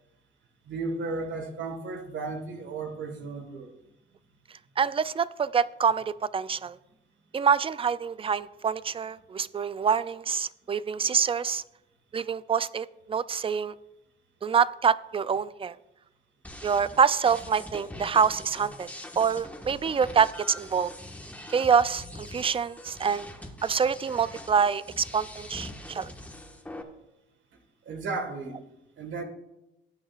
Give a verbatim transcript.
Do you prioritize comfort, vanity, or personal growth? And let's not forget comedy potential. Imagine hiding behind furniture, whispering warnings, waving scissors, leaving post it notes saying, "Do not cut your own hair." Your past self might think the house is haunted, or maybe your cat gets involved. Chaos, confusions, and absurdity multiply exponentially. Exactly. And then